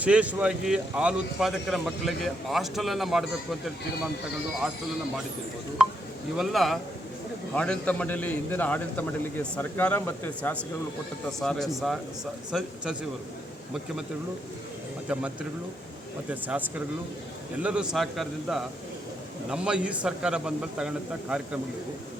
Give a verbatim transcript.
ವಿಶೇಷವಾಗಿ ಹಾಲು ಉತ್ಪಾದಕರ ಮಕ್ಕಳಿಗೆ ಹಾಸ್ಟೆಲನ್ನು ಮಾಡಬೇಕು ಅಂತೇಳಿ ತೀರ್ಮಾನ ತಗೊಂಡು ಹಾಸ್ಟೆಲನ್ನು ಮಾಡಿದ್ದಿರ್ಬೋದು. ಇವೆಲ್ಲ ಆಡಳಿತ ಮಂಡಳಿ ಇಂದಿನ ಆಡಳಿತ ಮಂಡಳಿಗೆ ಸರ್ಕಾರ ಮತ್ತು ಶಾಸಕರುಗಳು ಕೊಟ್ಟಂಥ ಸಾರ ಸಚಿವರು, ಮುಖ್ಯಮಂತ್ರಿಗಳು ಮತ್ತು ಮಂತ್ರಿಗಳು ಮತ್ತು ಶಾಸಕರುಗಳು ಎಲ್ಲರೂ ಸಹಕಾರದಿಂದ ನಮ್ಮ ಈ ಸರ್ಕಾರ ಬಂದ ಮೇಲೆ ತಗೊಂಡಂಥ ಕಾರ್ಯಕ್ರಮಗಳು